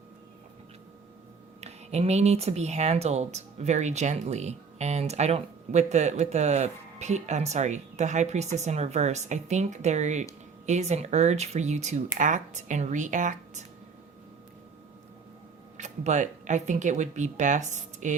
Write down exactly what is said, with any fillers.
it may need to be handled very gently. And I don't, with the, with the, I'm sorry, the High Priestess in reverse, I think there is an urge for you to act and react. But I think it would be best if